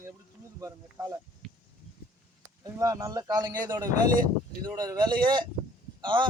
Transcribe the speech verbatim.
எப்படி துணுக்கு பாருங்க காலை சரிங்களா. நல்ல காலைங்க. இதோட வேலையே இதோட வேலையே ஆ